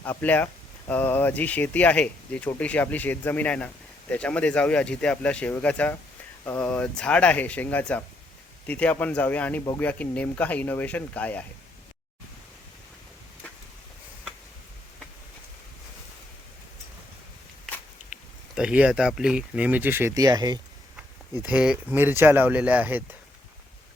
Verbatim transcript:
आपल्या जी शेती आहे, जी छोटीशी आपली शेतजमीन आहे ना, त्याच्यामध्ये जाऊया जिथे आपल्या शेवगाचा झाड आहे शेंगाचा, तिथे आपण जाऊया आणि बघूया की नेमका हा इनोव्हेशन काय आहे. तर ही आता आपली नेहमीची शेती आहे. इथे मिरच्या लावलेल्या आहेत.